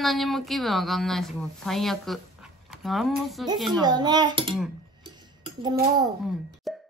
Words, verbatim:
何も気分上がんないし、もう最悪。何もする気ない。ですよね。うん。でも、うん